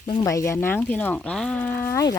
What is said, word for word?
เบิ่งใบยานางพี่น้องหลาย